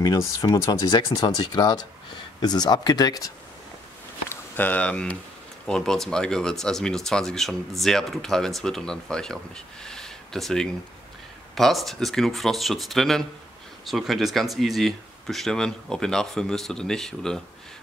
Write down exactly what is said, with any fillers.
minus fünfundzwanzig, sechsundzwanzig Grad ist es abgedeckt. Ähm, und bei uns im Allgäu wird es, also minus zwanzig ist schon sehr brutal, wenn es wird, und dann fahre ich auch nicht. Deswegen passt, ist genug Frostschutz drinnen. So könnt ihr es ganz easy bestimmen, ob ihr nachfüllen müsst oder nicht, oder